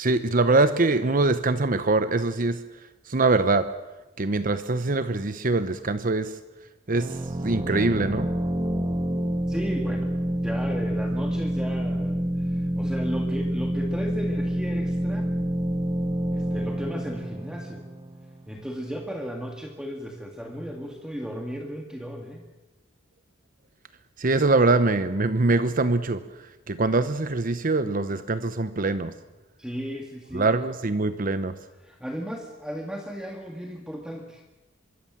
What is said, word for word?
Sí, la verdad es que uno descansa mejor, eso sí es, es una verdad, que mientras estás haciendo ejercicio el descanso es, es increíble, ¿no? Sí, bueno, ya en las noches ya, o sea, lo que, lo que traes de energía extra, este, lo quemas en el gimnasio. Entonces ya para la noche puedes descansar muy a gusto y dormir de un tirón, ¿eh? Sí, eso la verdad me, me, me gusta mucho, que cuando haces ejercicio los descansos son plenos, Sí, sí, sí. largos y muy plenos. Además, además hay algo bien importante.